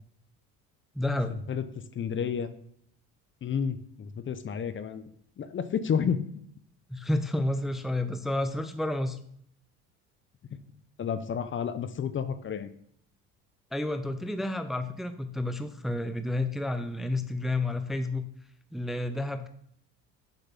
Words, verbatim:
دهب. سافرت اسكندريه. امم وسافرت الاسماعيليه كمان. لا لفيت شويه. لفيت في مصر شوية بس ما سافرتش برا مصر. لا بصراحه لا، بس كنت بفكر يعني. أيوة أنت قلت لي دهب، على فكرة كنت بشوف آه، فيديوهات كده على الانستجرام وعلى فيسبوك لدهب.